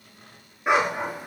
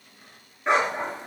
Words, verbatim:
(no speech)